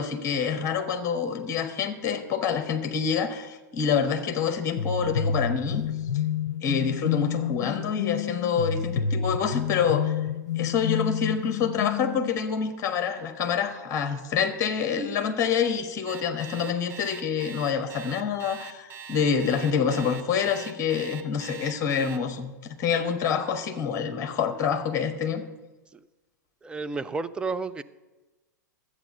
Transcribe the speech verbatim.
Así que es raro cuando llega gente, es poca la gente que llega y la verdad es que todo ese tiempo lo tengo para mí. Eh, disfruto mucho jugando y haciendo distintos tipos de cosas, pero eso yo lo considero incluso trabajar porque tengo mis cámaras, las cámaras al frente en la pantalla y sigo estando pendiente de que no vaya a pasar nada, de, de la gente que pasa por fuera, así que no sé, eso es hermoso. ¿Has tenido algún trabajo así como el mejor trabajo que hayas tenido? El mejor trabajo que